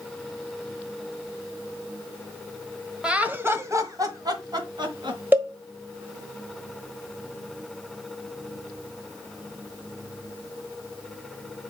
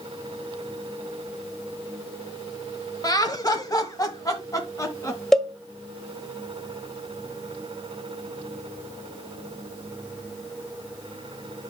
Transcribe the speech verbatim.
(no speech)